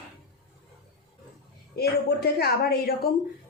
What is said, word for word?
এর উপর থেকে আবার এই রকম